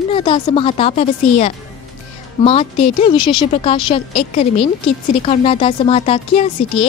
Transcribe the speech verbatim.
දාස මහතා පැවසීය. මාධ්‍යයට විශේෂ ප්‍රකාශයක් එක් කරමින් කිත්සිරි කරුණාදාස මහතා කියා සිටියේ